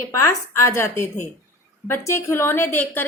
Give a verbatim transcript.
के पास आ जाते थे। बच्चे खिलौने देखकर